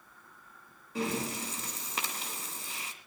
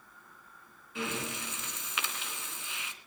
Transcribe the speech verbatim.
(no speech)